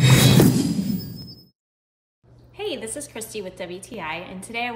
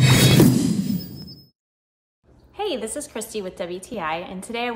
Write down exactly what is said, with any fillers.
Hey, this is Christy with W T I, and today I